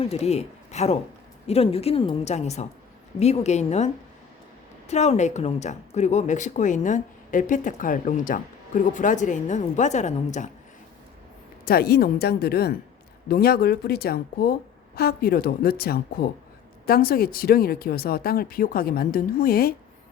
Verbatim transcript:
들이 바로 이런 유기농 농장에서 미국에 있는 트라운 레이크 농장, 그리고 멕시코에 있는 엘페테칼 농장, 그리고 브라질에 있는 우바자라 농장. 자, 이 농장들은 농약을 뿌리지 않고 화학 비료도 넣지 않고 땅속에 지렁이를 키워서 땅을 비옥하게 만든 후에